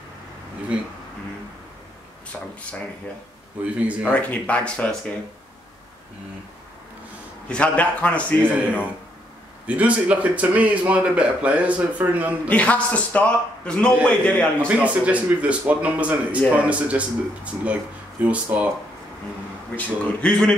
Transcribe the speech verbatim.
What do you think? Mm. So I'm saying it here. What do you think he's going to I reckon he bags first game. Mm. He's had that kind of season, yeah, you know. He does it like to me. He's one of the better players for England. He has to start. There's no yeah, way Dele Alli. I think he suggested with the squad numbers, and it? He's yeah. kind of suggested that like he'll start, mm. which is so good. Who's winning?